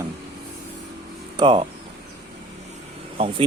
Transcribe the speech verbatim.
ก็ของฟิ